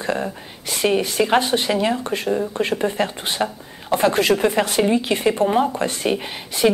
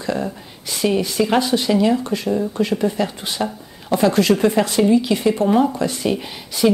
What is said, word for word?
c'est grâce au Seigneur que je, que je peux faire tout ça. Enfin, que je peux faire, c'est lui qui fait pour moi, quoi. C'est